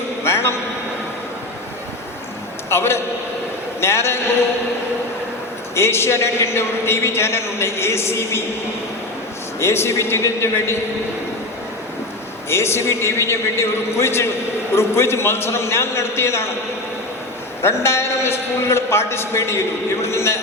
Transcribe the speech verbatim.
വേണം. അവർ നേരെ ഒരു ഏഷ്യാനെറ്റിൻ്റെ ഒരു ടി വി ചാനലുണ്ട്, A C B A C B ടിവിന് വേണ്ടി എ സി ബി ടി വിന് വേണ്ടി ഒരു ക്വിസ് ഒരു ക്വിസ് മത്സരം ഞാൻ നടത്തിയതാണ്. രണ്ടായിരം സ്കൂളുകൾ പാർട്ടിസിപ്പേറ്റ് ചെയ്തു. ഇവിടെ നിന്ന്